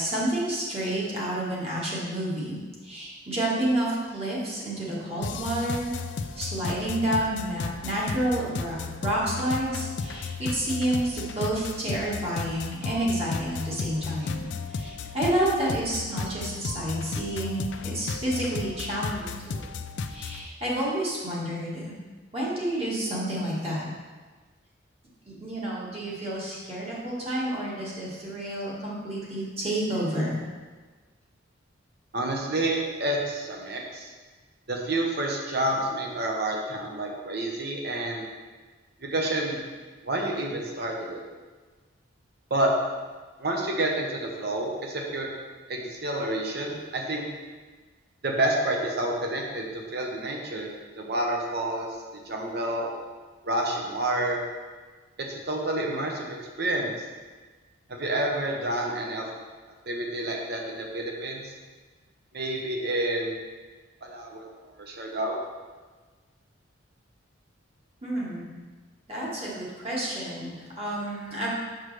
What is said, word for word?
something straight out of an action movie. Jumping off cliffs into the cold water, sliding down natural rock slides, it seems both terrifying and exciting at the same time. I love that it's not just sightseeing, it's physically challenging. I've always wondered, when do you do something like that? You know, do you feel scared the whole time, or does the thrill completely take over? Honestly, it's a mix. The few first jumps make our heart count like crazy, and you question why you even started. But once you get into the flow, it's a pure exhilaration. I think the best part is how connected to feel the nature, the waterfalls, the jungle, rushing water. It's a totally immersive experience. Have you ever done any of activity like that in the Philippines? Maybe in Palawan or Siargao? Hmm, that's a good question. Um, I've